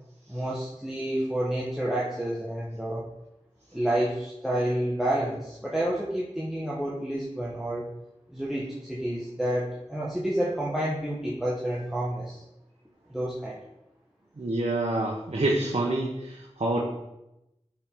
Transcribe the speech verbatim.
mostly for nature access and uh, lifestyle balance. But I also keep thinking about Lisbon or Zurich cities that you know cities that combine beauty, culture, and calmness. Those kind. Yeah, it's funny how